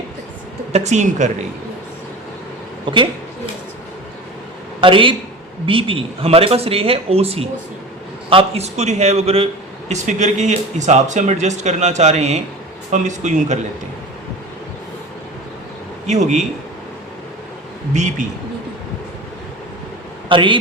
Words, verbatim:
तकसीम कर रही है। ओके, अरे बी पी, हमारे पास रे है ओ सी। आप इसको जो है अगर इस फिगर के हिसाब से हम एडजस्ट करना चाह रहे हैं तो हम इसको यूं कर लेते हैं, ये होगी बी पी। अरे